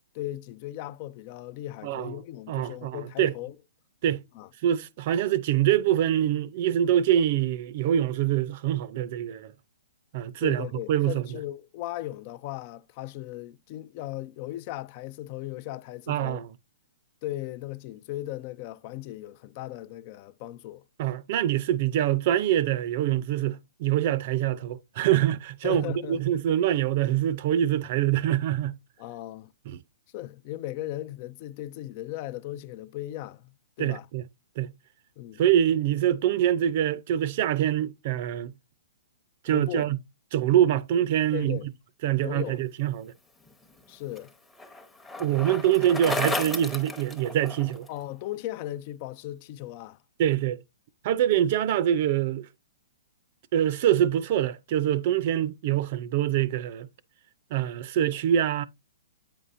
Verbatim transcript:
对颈椎压迫比较厉害，所以因啊为我们就说会啊啊，对抬头对，啊。说是好像是颈椎部分，医生都建议游泳是是很好的这个呃治疗和对对对，恢复手段。特别是蛙泳的话，它是经要游一下抬一次头，游一下抬一次头，啊对那个颈椎的那个缓解有很大的那个帮助。啊，那你是比较专业的游泳姿势，游下抬下头，像我们这个是是乱游的，是头一直抬着的。啊，是因为每个人可能自己对自己的热爱的东西可能不一样，对吧？对对对，所嗯，以你这冬天这个就是夏天，呃，就叫徒步，走路嘛，冬天游对对，这样就安排就游泳挺好的。是。我们冬天就还是一直也也在踢球。哦，冬天还能去保持踢球啊？对对，他这边加大这个呃设施不错的，就是冬天有很多这个呃社区啊，